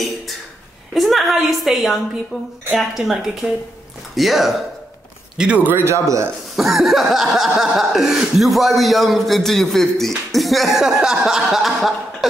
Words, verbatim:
eight. Isn't that how you stay young, people? Acting like a kid? Yeah. You do a great job of that. You'll probably be young until you're fifty.